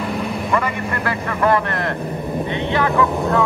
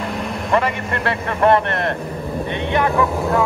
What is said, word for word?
Und dann gibt es den Wechsel vorne. Jakobsen.